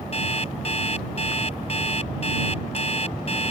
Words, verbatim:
(no speech)